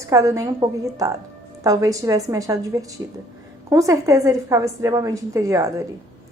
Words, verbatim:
ficado nem um pouco irritado. Talvez tivesse me achado divertida. Com certeza ele ficava extremamente entediado ali.